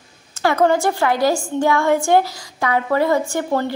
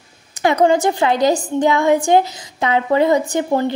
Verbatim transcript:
এখন হচ্ছে fried rice দেওয়া হয়েছে, তারপরে হচ্ছে পনির